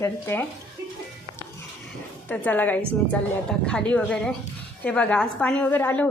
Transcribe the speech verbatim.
करते तर चला गाईस मी चालले आता खाली वगैरे. हे बघा आज पाणी वगैरे आलं